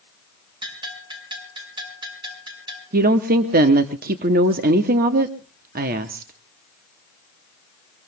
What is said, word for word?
You don't think, then, that the keeper knows anything of it? I asked.